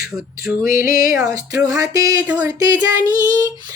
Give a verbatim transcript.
শত্রু এলে অস্ত্র হাতে ধরতে জানি,